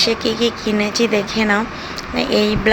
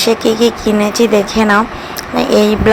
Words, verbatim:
সে কি কি কিনেছি দেখে নাও। এই